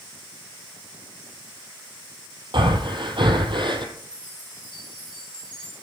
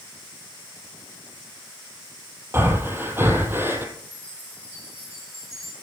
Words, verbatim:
(no speech)